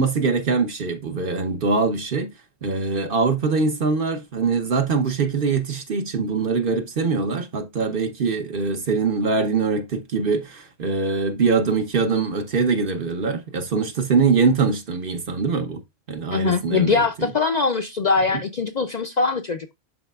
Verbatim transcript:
olması gereken bir şey bu ve hani doğal bir şey. Ee, Avrupa'da insanlar hani zaten bu şekilde yetiştiği için bunları garipsemiyorlar. Hatta belki e, senin verdiğin örnekteki gibi e, bir adım iki adım öteye de gidebilirler. Ya sonuçta senin yeni tanıştığın bir insan değil mi bu? Hani Hı hı. ailesinin Ya bir evine hafta gittiğin. falan olmuştu daha, yani ikinci buluşmamız falan da çocuk.